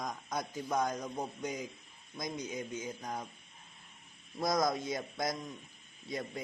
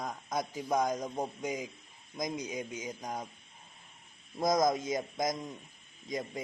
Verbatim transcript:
อธิบายระบบเบรกไม่มี เอ บี เอส นะครับเมื่อเราเหยียบแป้นเหยียบเบรก